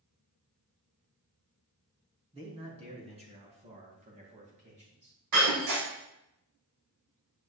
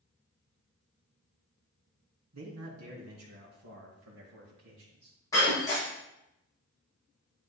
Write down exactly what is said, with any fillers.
They did not dare to venture out far from their fortifications.